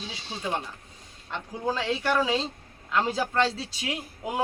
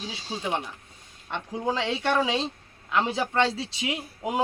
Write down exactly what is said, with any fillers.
জিনিস খুলতে পারবো না। আর খুলবো না এই কারণেই, আমি যা প্রাইস দিচ্ছি অন্য